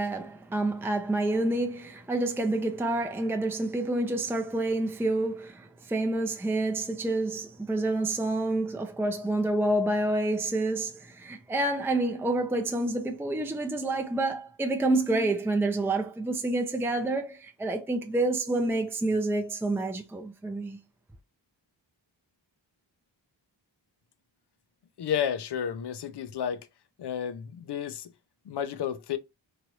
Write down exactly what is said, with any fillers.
um, at my uni. I just get the guitar and gather some people and just start playing few famous hits such as Brazilian songs, of course, Wonderwall by Oasis. And I mean, overplayed songs that people usually dislike, but it becomes great when there's a lot of people singing together. And I think this what makes music so magical for me. Yeah, sure. Music is like uh, this magical thing